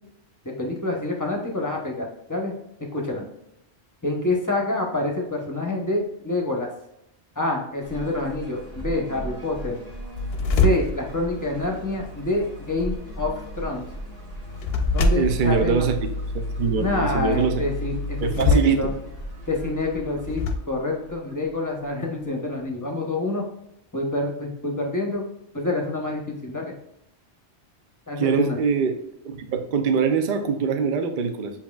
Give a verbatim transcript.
de películas, si eres fanático, la vas a pegar. Dale, escúchala. ¿En qué saga aparece el personaje de Legolas? A. El Señor de los Anillos. B. Harry Potter. C. Las Crónicas de Narnia. D. Game of Thrones. El Señor de los Anillos. Nah, el Señor de los Anillos. Es facilito. De cinéfilo, sí, correcto. Legolas, el Señor de los Anillos. Vamos dos uno. Voy, per voy perdiendo. Pues es una más difícil, dale. Hace ¿Quieres eh, continuar en esa cultura general o películas?